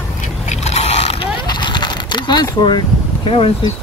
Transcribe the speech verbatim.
This one's for Karen's